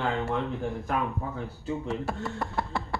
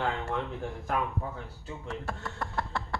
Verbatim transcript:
Why? Because it sounds fucking stupid.